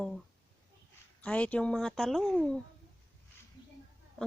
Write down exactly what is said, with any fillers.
Kahit yung mga talong.